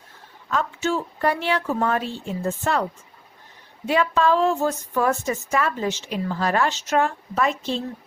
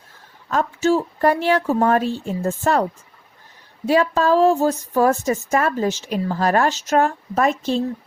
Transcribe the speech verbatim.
up to Kanyakumari in the south. Their power was first established in Maharashtra by King